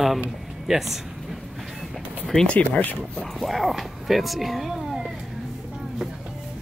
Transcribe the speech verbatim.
Um, yes. Green tea marshmallow. Wow, fancy.